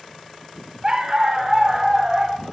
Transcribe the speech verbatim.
(no speech)